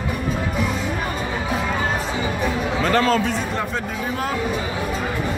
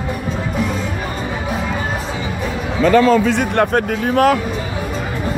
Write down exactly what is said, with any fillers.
Madame, on visite la fête de Lima.